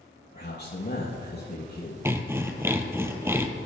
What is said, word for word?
Perhaps the man has been killed.